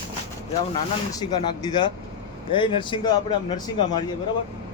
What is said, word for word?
નાના નરસિંગા નાખી દીધા. એ નરસિંગા આપણે આમ નરસિંગા મારીએ બરાબર.